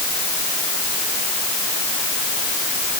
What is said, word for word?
(no speech)